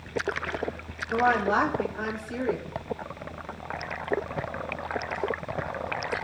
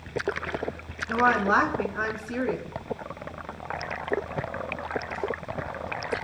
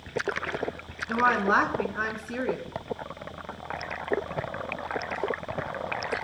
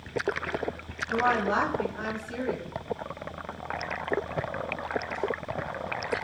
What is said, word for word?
Oh, I'm laughing. I'm serious.